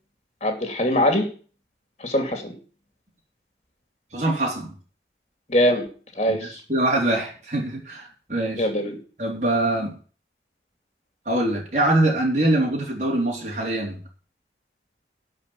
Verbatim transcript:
عبد الحليم علي. حسام حسن. حسام حسن. جامد عايش. كده واحد واحد. ماشي. يلا بينا. طب آه، اقول لك ايه عدد الانديه اللي موجوده في الدوري المصري حاليا؟